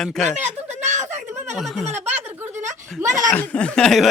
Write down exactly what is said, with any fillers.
आणि काय मला तुमचं नाव सांगते मग मला म्हणते मला बाजार करू दे ना मला लागले